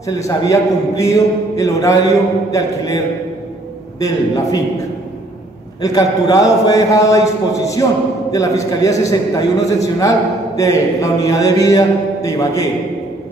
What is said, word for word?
se les había cumplido el horario de alquiler de la finca. El capturado fue dejado a disposición de la Fiscalía sesenta y uno Seccional de la Unidad de Vida de Ibagué.